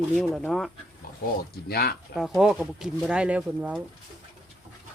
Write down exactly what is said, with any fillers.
นิ้วแล้วเนาะปลาโคกินยะปลาโคก็บ่กินบ่ได้แล้วเพิ่นเว้า